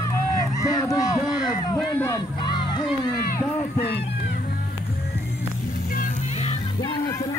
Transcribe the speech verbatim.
Seven Jonas, Wyndham, and Dalton. Guys,